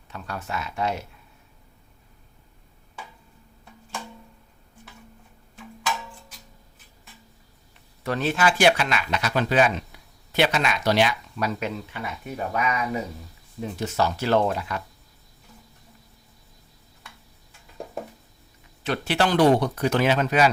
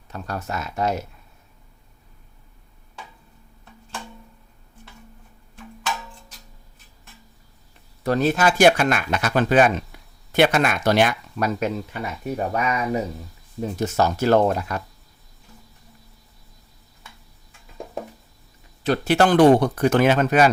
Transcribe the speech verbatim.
ทำความสะอาดได้ตัวนี้ถ้าเทียบขนาดนะครับเพื่อนๆเทียบขนาดตัวเนี้ยมันเป็นขนาดที่แบบว่าหนึ่ง หนึ่งจุดสอง กิโลนะครับจุดที่ต้องดูคือตัวนี้นะเพื่อนๆ